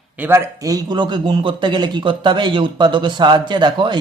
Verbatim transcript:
এবার এইগুলোকে গুণ করতে গেলে কি করতে হবে, এই যে উৎপাদকের সাহায্যে দেখো